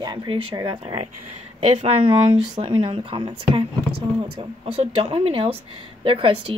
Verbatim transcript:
Yeah, I'm pretty sure I got that right. If I'm wrong, just let me know in the comments, okay? So let's go. Also, don't mind my nails. They're crusty.